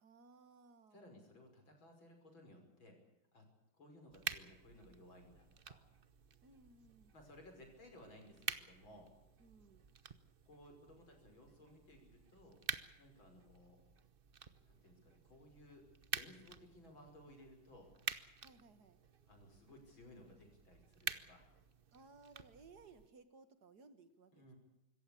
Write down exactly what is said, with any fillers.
さらにそれを戦わせることによって、あ、こういうのが強いんだ、こういうのが弱いんだとか、うん、まあそれが絶対ではないんですけれども、うん、こう子どもたちの様子を見ていると、なんかあのなんていうんですかね、こういう幻想的なワードを入れると、はいはいはい、あのすごい強いのができたりするとか、ああ、だから エーアイ の傾向とかを読んでいくわけです、うん